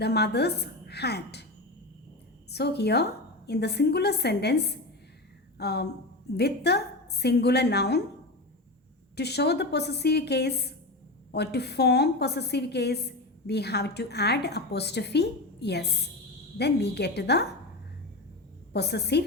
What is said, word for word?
the mother's hand. So here in the singular sentence, um, with the singular noun, to show the possessive case or to form possessive case, we have to add apostrophe s. Then we get the possessive